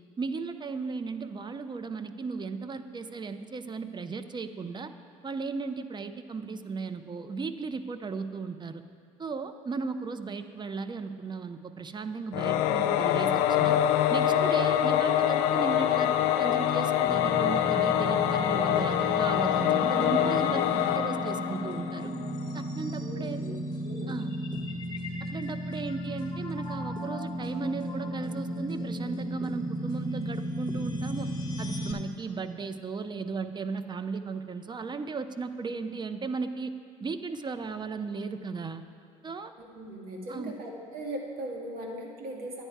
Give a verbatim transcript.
మిగిలిన టైంలో ఏంటంటే వాళ్ళు గూడా మనకి నువ్వు ఎంత వర్క్ చేసావు, ఎంత చేసావని ప్రెషర్ చేయకుండా వాళ్ళేంటంటే ఇప్పుడు ఐటీ కంపెనీస్ ఉన్నాయనుకో వీక్లీ రిపోర్ట్ అడుగుతూ ఉంటారు. సో, మనం ఒకరోజు బయటకి వెళ్ళాలి అనుకున్నామనుకో ప్రశాంతంగా బయటకెళ్ళి తిరిగేసొచ్చి నెక్స్ట్ డే ఇవాల్టి వరకు నిన్నటి వరకు కొంచెం చేసుకునేది ఉంటది. తెలియని పనులు లాజిక్‌గా ఆలోచించడం రెండో వర్క్ ఒకటే రోజు చేసుకుంటూ ఉంటారు. అట్లాంటప్పుడే ఆ! అట్లాంటప్పుడు ఏంటి అంటే మనకు ఆ ఒక్కరోజు టైం అనేది కూడా కలిసొస్తుంది. ప్రశాంతంగా మనం కుటుంబంతో గడుపుకుంటూ ఉంటాము. అదిప్పుడు మనకి బర్త్‌డేసో లేదు అంటే ఏమైనా ఫ్యామిలీ ఫంక్షన్సో అలాంటివి వచ్చినప్పుడు ఏంటి అంటే మనకి వీకెండ్స్‌లో రావాలని లేదు కదా! సో ఆ! నిజంగా కరెక్టే జెప్పావు నువ్వన్నట్లు ఇది సం